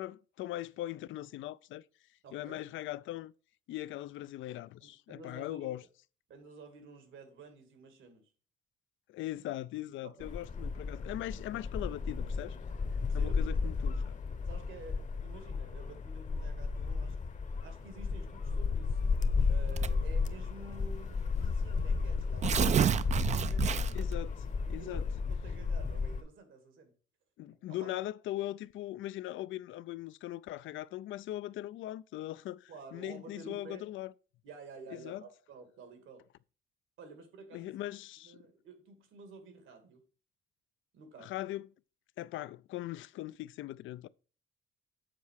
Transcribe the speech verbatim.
estou mais para o internacional, percebes? Okay. Eu é mais reggaeton e aquelas brasileiradas. É pá, eu gosto. Andas a ouvir uns Bad Bunnies e umas cenas. Exato, exato. Eu gosto muito, por acaso. É mais, é mais pela batida, percebes? É uma coisa que me puxa. Sabes que é, imagina, a batida do reggaeton, acho, acho que existem estudos sobre isso. Uh, é mesmo viciante, é catch. Exato, exato. Não te agarrar, é bem interessante essa cena. Do nada estou eu, tipo, imagina, a ouvir, a ouvir música no carro, reggaeton, começo eu a bater no volante. Claro, nem, nem sou eu a controlar. Ya, ya, ya. Exato. Tal e qual. Olha, mas por acaso, mas... tu costumas ouvir rádio no carro? Rádio, é pá, quando, quando fico sem bateria no telemóvel.